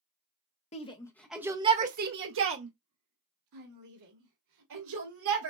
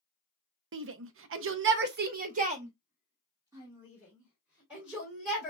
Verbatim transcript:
leaving, and you'll never see me again. I'm leaving, and you'll never